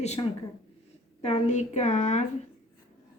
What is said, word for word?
সংখ্যা তালিকার